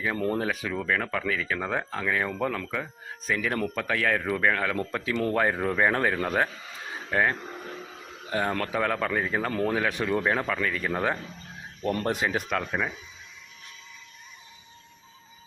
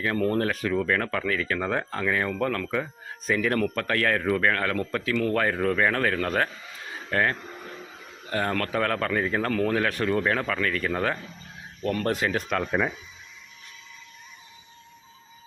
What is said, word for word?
മൂന്ന് ലക്ഷം രൂപയാണ് പറഞ്ഞിരിക്കുന്നത്. അങ്ങനെയാകുമ്പോൾ നമുക്ക് സെൻറ്റിന് മുപ്പത്തയ്യായിരം രൂപയാണ് അല്ല മുപ്പത്തി മൂവായിരം രൂപയാണ് വരുന്നത്. മൊത്ത വില പറഞ്ഞിരിക്കുന്നത് മൂന്ന് ലക്ഷം രൂപയാണ് പറഞ്ഞിരിക്കുന്നത് ഒമ്പത് സെൻറ്റ് സ്ഥലത്തിന്.